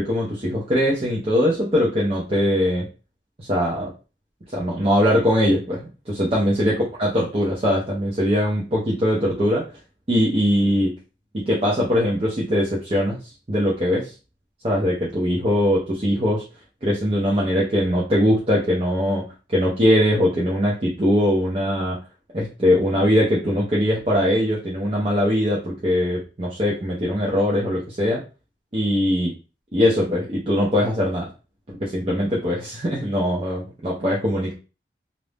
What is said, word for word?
cómo tus hijos crecen y todo eso, pero que no te, o sea, o sea, no, no hablar con ellos, pues. Entonces también sería como una tortura, ¿sabes? También sería un poquito de tortura. Y, y, y qué pasa, por ejemplo, si te decepcionas de lo que ves, ¿sabes? De que tu hijo, tus hijos crecen de una manera que no te gusta, que no, que no quieres, o tienen una actitud o una, este, una vida que tú no querías para ellos, tienen una mala vida porque, no sé, cometieron errores o lo que sea, y, y eso, pues, y tú no puedes hacer nada, porque simplemente, pues, no, no puedes comunicar.